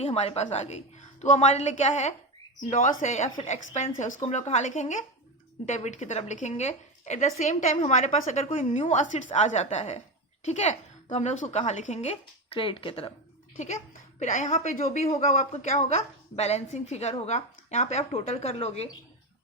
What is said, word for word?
हमारे पास आ गई, तो हमारे लिए क्या है, लॉस है या फिर एक्सपेंस है, उसको हम लोग कहाँ लिखेंगे, डेबिट की तरफ लिखेंगे। एट द सेम टाइम हमारे पास अगर कोई न्यू असेट्स आ जाता है, ठीक है, तो हम लोग उसको कहाँ लिखेंगे, क्रेडिट की तरफ, ठीक है। फिर यहाँ पे जो भी होगा वो आपका क्या होगा, बैलेंसिंग फिगर होगा। यहाँ पे आप टोटल कर लोगे,